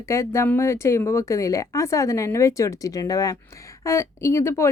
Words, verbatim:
ഒക്കെ ദം ചെയ്യുമ്പോൾ വെക്കുന്നില്ലേ, ആ സാധനം തന്നെ വെച്ച് കൊടുത്തിട്ടുണ്ടാവേ. ഇതുപോലെ